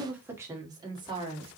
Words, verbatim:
full afflictions and sorrows,